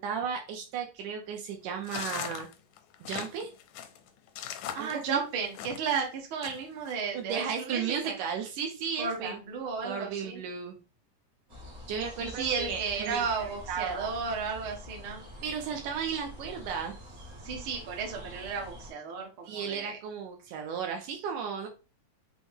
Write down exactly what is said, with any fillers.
Estaba, esta creo que se llama Jumpin'. Ah, Jumpin', es la que es con el mismo de, de, de High School Musical. Musical. Sí, sí, es Corbin Blue o algo Corbin así. Blue. Yo me acuerdo sí, el que era boxeador o algo así, ¿no? Pero saltaban en la cuerda. Sí, sí, por eso, pero él era boxeador. Como y él de... era como boxeador, así como...